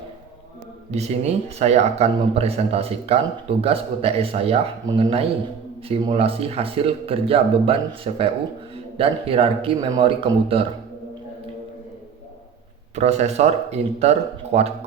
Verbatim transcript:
Di sini saya akan mempresentasikan tugas U T S saya mengenai simulasi hasil kerja beban C P U dan hierarki memori komputer. Prosesor Intel Quad